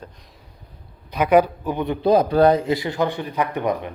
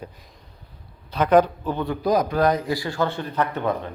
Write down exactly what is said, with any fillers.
থাকার উপযুক্ত, আপনারা এসে সরাসরি থাকতে পারবেন।